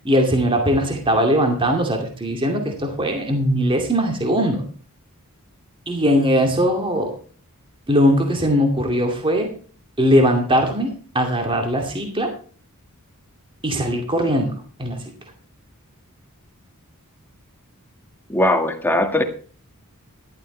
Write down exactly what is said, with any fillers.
y el señor apenas se estaba levantando, o sea, te estoy diciendo que esto fue en milésimas de segundo. Y en eso, lo único que se me ocurrió fue levantarme, agarrar la cicla y salir corriendo en la cicla. Wow, está tre-